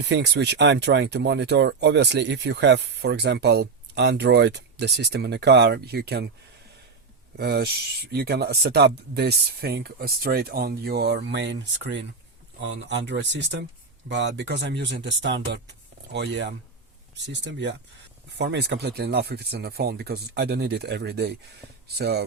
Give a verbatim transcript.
things which I'm trying to monitor. Obviously, if you have, for example, Android, the system in the car, you can uh, sh you can set up this thing straight on your main screen on Android system. But because I'm using the standard O E M system, yeah, for me it's completely enough if it's on the phone, because I don't need it every day. So